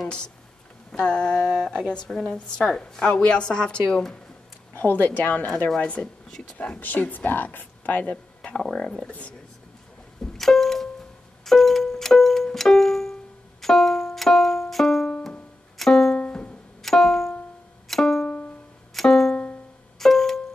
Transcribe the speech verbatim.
And uh, I guess we're going to start. Oh, we also have to hold it down, otherwise it shoots back. Shoots back by the power of its.